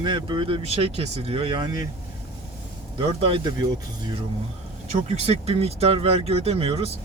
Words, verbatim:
Ne böyle bir şey kesiliyor yani dört ayda bir otuz euro mu? Çok yüksek bir miktar vergi ödemiyoruz.